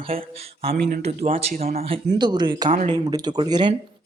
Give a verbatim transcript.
ஆமீன் என்று துவா செய்தவனாக இந்த ஒரு காணொலியை முடித்துக் கொள்கிறேன்.